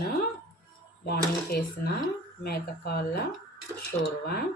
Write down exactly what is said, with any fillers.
Morning చేసిన మేక కాళ్ళ షోర్వా.